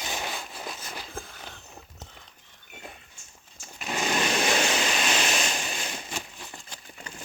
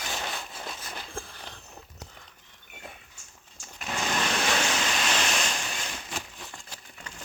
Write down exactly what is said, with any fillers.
(no speech)